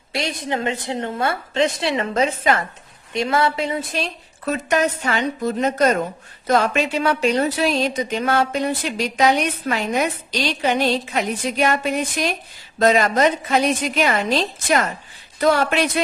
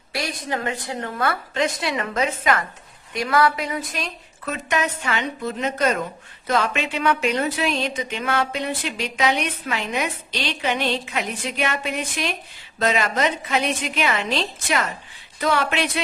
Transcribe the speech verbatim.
Page number છન્નું માં પ્રશ્ન નંબર સાત તેમાં આપેલું છે ખૂટતા સ્થાન પૂર્ણ કરો. તો આપણે તેમાં પેલું જોઈએ તો તેમાં આપેલું છે બેતાલીસ માઇનસ એક અને એક ખાલી જગ્યા આપેલી છે બરાબર ખાલી જગ્યા અને ચાર. તો આપણે